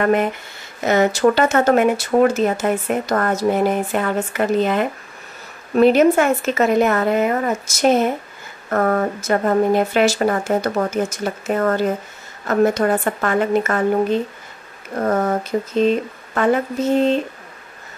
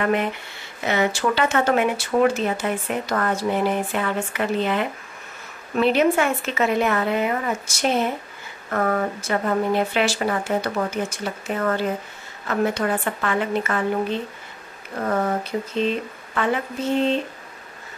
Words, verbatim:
मैं छोटा था तो मैंने छोड़ दिया था इसे, तो आज मैंने इसे हार्वेस्ट कर लिया है। मीडियम साइज़ के करेले आ रहे हैं और अच्छे हैं। जब हम इन्हें फ्रेश बनाते हैं तो बहुत ही अच्छे लगते हैं। और अब मैं थोड़ा सा पालक निकाल लूँगी, क्योंकि पालक भी